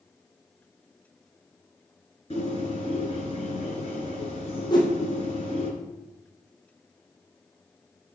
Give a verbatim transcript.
(no speech)